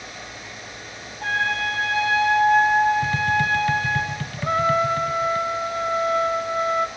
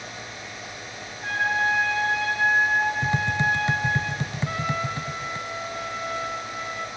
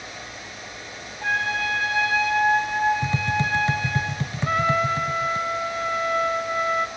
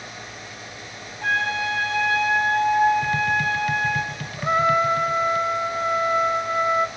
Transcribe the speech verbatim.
(no speech)